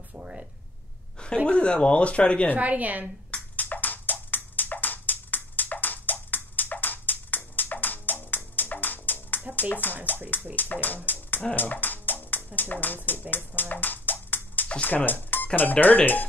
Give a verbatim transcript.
for it. Like, it wasn't that long. Let's try it again. Try it again. That bass line is pretty sweet too. I know. That's a really sweet bass line. Just kind of, kind of dirty.